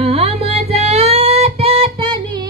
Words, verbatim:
माझा त्यातली